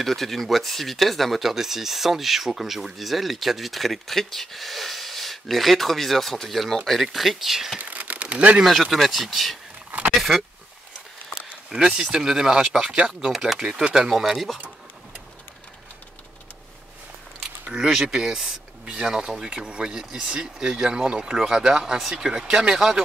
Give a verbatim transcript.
Doté d'une boîte six vitesses, d'un moteur D C I cent dix chevaux comme je vous le disais, les quatre vitres électriques, les rétroviseurs sont également électriques, l'allumage automatique des feux, le système de démarrage par carte, donc la clé totalement main libre, le G P S bien entendu que vous voyez ici, et également donc le radar ainsi que la caméra de